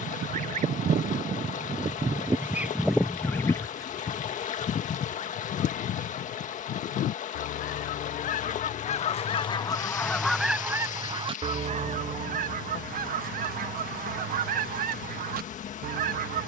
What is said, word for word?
(no speech)